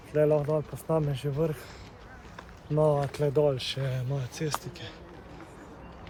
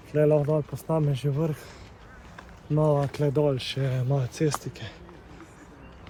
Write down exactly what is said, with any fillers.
Tukaj lahko dol posname že vrh, nova tukaj dol še malo cestike.